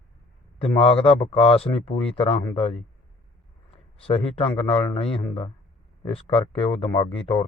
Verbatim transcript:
ਦਿਮਾਗ ਦਾ ਵਿਕਾਸ ਨਹੀਂ ਪੂਰੀ ਤਰ੍ਹਾਂ ਹੁੰਦਾ ਜੀ, ਸਹੀ ਢੰਗ ਨਾਲ ਨਹੀਂ ਹੁੰਦਾ। ਇਸ ਕਰਕੇ ਉਹ ਦਿਮਾਗੀ ਤੌਰ